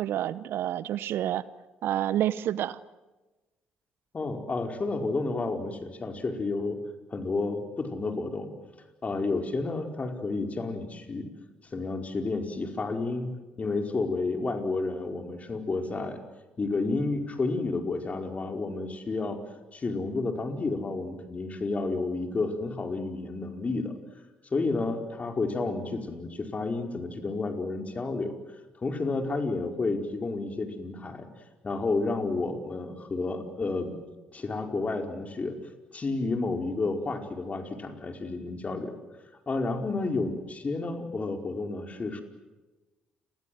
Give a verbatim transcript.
或者呃就是呃类似的。哦，啊，说到活动的话，我们学校确实有很多不同的活动，啊，有些呢，它可以教你去怎么样去练习发音，因为作为外国人，我们生活在一个英语说英语的国家的话，我们需要去融入到当地的话，我们肯定是要有一个很好的语言能力的。所以呢，他会教我们去怎么去发音，怎么去跟外国人交流。同时呢，他也会提供一些平台，然后让我们和呃其他国外的同学基于某一个话题的话去展开学习进行交流。啊，然后呢，有些呢，呃，活动呢是